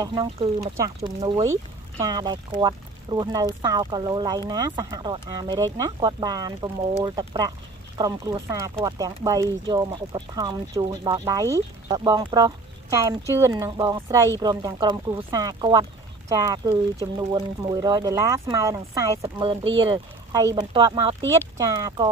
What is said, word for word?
น้องคือมาจากจุ่มนุ้ยกาได้กอดรวมในซาวกับโลไลนะสหรัฐอเมริกนะกอดบานโปรโมตะประกรมครัวซากอดแตงใบโยมาอุปธรรมจูนดอกได้บองโปรแจมจืนนังบองไส้รวมแตงกรมครัวซากอดกาคือจำนวนมวยร้อยดอลลาร์สมาหนังไซส์สิบหมื่นเรียลให้บรรทุกมาเตี้ยจาก